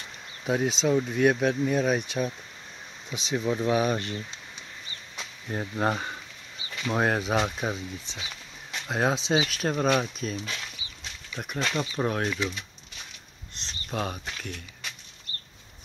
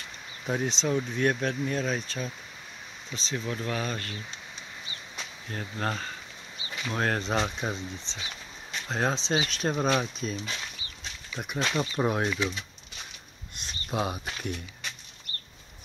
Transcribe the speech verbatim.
Tady jsou dvě bedny rajčat, to si odváží jedna moje zákaznice. A já se ještě vrátím, takhle to projdu zpátky.